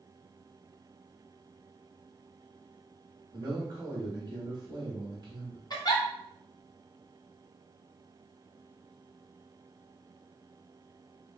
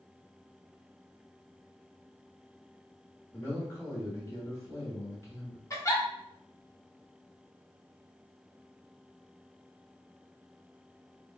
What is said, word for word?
The melancholia began to flame on the canvas.